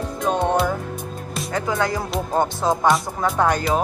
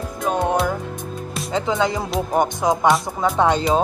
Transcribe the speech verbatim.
Floor. Ito na yung book off. So, pasok na tayo.